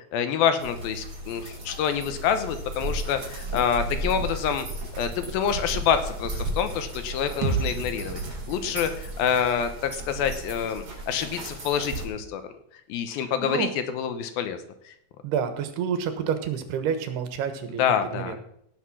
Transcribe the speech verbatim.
Э, неважно, то есть, что они высказывают, потому что э, таким образом э, ты, ты можешь ошибаться просто в том, то, что человека нужно игнорировать. Лучше, э, так сказать, э, ошибиться в положительную сторону. И с ним поговорить, и Ну, это было бы бесполезно. Вот. да, то есть лучше какую-то активность проявлять, чем молчать или Да, да. игнорировать.